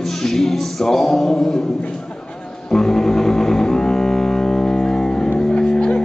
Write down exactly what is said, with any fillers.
She's gone.